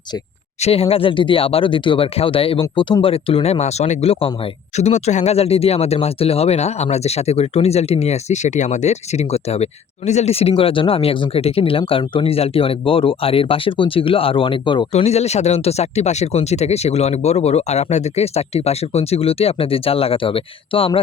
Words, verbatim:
সেই হ্যাঙ্গা জালটি দিয়ে আবারও দ্বিতীয়বার খেয়াও দেয় এবং প্রথমবারের তুলনায় মাছ অনেকগুলো কম হয়। শুধুমাত্র হ্যাঙ্গা জালটি দিয়ে আমাদের মাছ ধরলে হবে না, আমরা যে সাথে করে টনি জালটি নিয়ে আসছি সেটি আমাদের সিডিং করতে হবে। টনি জালটি সিডিং করার জন্য আমি একজনকে ডেকে নিলাম, কারণ টনি জালটি অনেক বড় আর এর বাঁশের কঞ্চিগুলো আরও অনেক বড়। টনি জালে সাধারণত চারটি বাঁশের কঞ্চি থাকে, সেগুলো অনেক বড় বড়, আর আপনাদেরকে চারটি বাঁশের কঞ্চিগুলোতে আপনাদের জাল লাগাতে হবে। তো আমরা